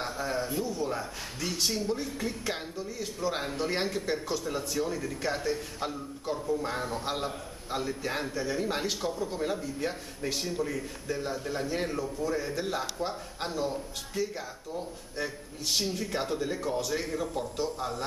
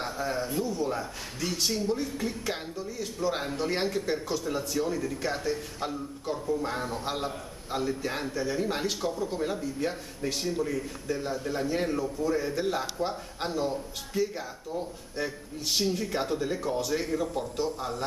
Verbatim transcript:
uh, nuvola di simboli, cliccandoli, esplorandoli anche per costellazioni dedicate al corpo umano, alla alle piante, agli animali. Scopro come la Bibbia, nei simboli del, dell'agnello oppure dell'acqua, hanno spiegato eh, il significato delle cose in rapporto alla